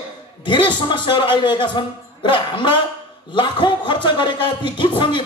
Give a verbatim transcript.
धेरै समस्याहरू आइरहेका छन् र हाम्रा लाखौं खर्च गरेका ती गीत सङ्गीत